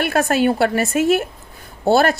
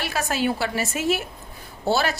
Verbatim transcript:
हल्का सा यूँ करने से ये और अच्छा